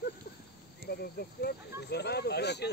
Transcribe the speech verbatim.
Надо ждать склад,